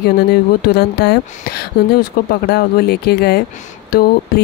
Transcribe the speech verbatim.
कि उन्होंने वो तुरंत आए, उन्होंने उसको पकड़ा और वो लेके गए। तो